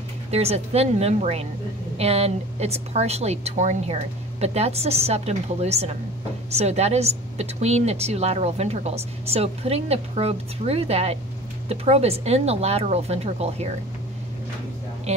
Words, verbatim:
there's a thin membrane, and it's partially torn here, but that's the septum pellucidum. So that is between the two lateral ventricles. So putting the probe through that, the probe is in the lateral ventricle here.